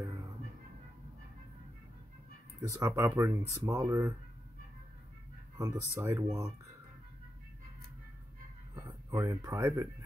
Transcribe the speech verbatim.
It's up operating smaller on the sidewalk uh, or in private